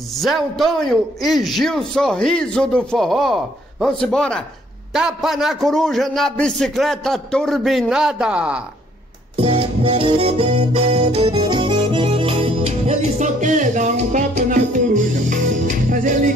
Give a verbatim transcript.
Zé Antônio e Gil Sorriso do Forró. Vamos embora. Tapa na coruja na bicicleta turbinada. Ele só quer dar um tapa na coruja, mas ele